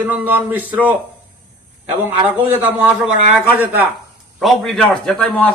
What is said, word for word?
নন্দন মিশ্র এবং আরাকো জেতা মহাসভার আয়াকা জেতা টপ লিডার্স জেতাই মহাসভা